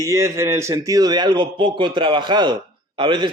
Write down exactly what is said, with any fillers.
en el sentido de algo poco trabajado. A veces